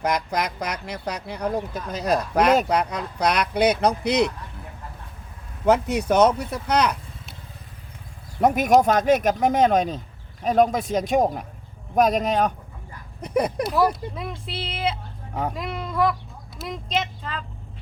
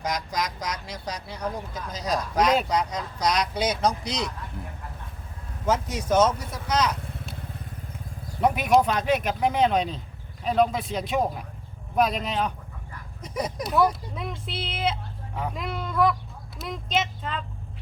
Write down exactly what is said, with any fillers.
ฝากฝากฝากเนี่ยฝากเนี่ยเอาลงจากไหนเออฝากฝากเอาฝากเลขน้องพี่วันที่สองพฤษภาน้องพี่ขอฝากเลขกับแม่แม่หน่อยนี่ให้ลองไปเสี่ยงโชคน่ะว่ายังไงเอาหกหนึ่งสี่หนึ่งหกหนึ่งเจ็ดครับ